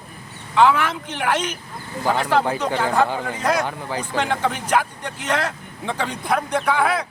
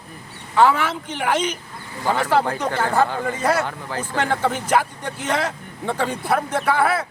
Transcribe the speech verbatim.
आवाम की लड़ाई हमेशा मुद्दों के आधार पर लड़ी है। उसमें न कभी जाति देखी है, न कभी धर्म देखा है,